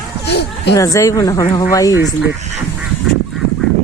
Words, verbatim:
ওরা যাইব না, ওরা হবাই হয়েছিল।